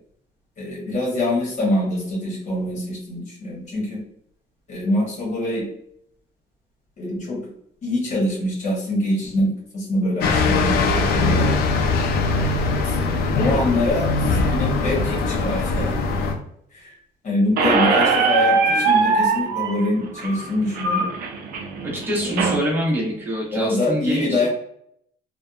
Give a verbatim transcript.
e, biraz yanlış zamanda stratejik olmayı seçtiğini düşünüyorum. Çünkü e, Max Holloway e, çok iyi çalışmış Justin Gage'nin kafasını böyle o anlara bir backkick çıkartıyor. Hani bunu birkaç defa yaptığı için de kesinlikle Holloway'in çalıştığını düşünüyorum. Açıkçası şunu söylemem gerekiyor. Justin Gage